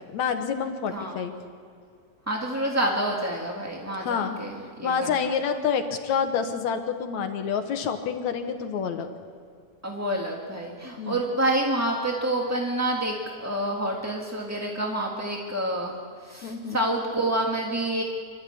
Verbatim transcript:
Maximum forty five. हाँ तो फिर वो ज़्यादा हो जाएगा भाई वहाँ हाँ वहाँ जाएंगे ना तो एक्स्ट्रा दस हज़ार तो तुम मान ही लो, और फिर शॉपिंग करेंगे तो वो अलग वो अलग भाई। और भाई वहाँ पे तो ओपन ना देख होटल्स वगैरह का, वहाँ पे एक साउथ गोवा में भी एक